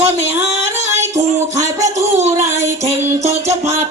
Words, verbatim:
ก็ไม่หาได้คู่ขายประตูไรเข่งจนจะพา